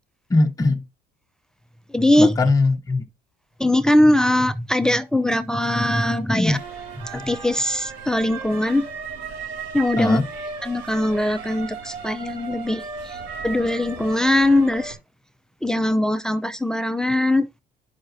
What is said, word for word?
Jadi Bahkan ini kan uh, ada beberapa kayak aktivis uh, lingkungan yang udah uh, kan menggalakkan untuk supaya lebih peduli lingkungan, terus jangan buang sampah sembarangan.